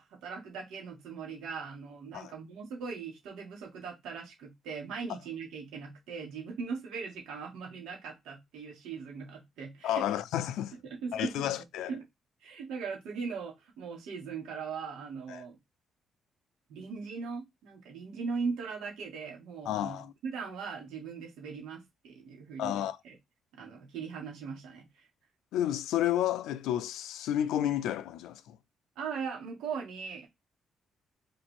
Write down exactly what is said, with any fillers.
働くだけのつもりが、あの、なんかはい。ものすごい人手不足だったらしくって、毎あ、日いなきゃいけなくて、自分の滑る時間あんまりなかったっていうシーズンがあって。あ、なんかあ、そう忙しくて。だから次のもうシーズンからは、あはい。の、臨時の、なんか臨時のイントラだけでもう、あの、あ普段は自分で滑りますっていうふうに言っあ、あて、あの、切り離しましたね。あ。でもそれは、えっと、住み込みみたいな感じなんですか？ああ、いや、向こうに、